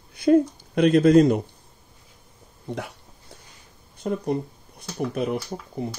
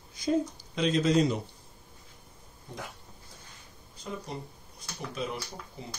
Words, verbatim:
Și reghe pe din nou. Da. O să le pun, o să pun pe roșu, cum